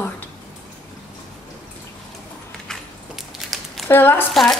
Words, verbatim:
For the last pack,